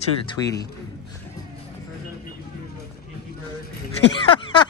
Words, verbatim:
To the Tweety.